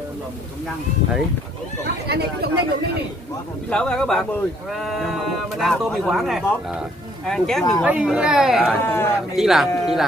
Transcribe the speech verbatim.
Đấy. Anh này dùng đây dùng đi. Lẩu ra các bạn. À, mình ăn tôm mì Quảng này. À. À, chén mì Quảng. Chỉ là chỉ là